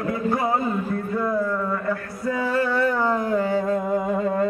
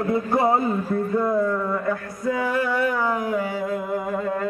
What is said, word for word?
بقلبي ذا إحساس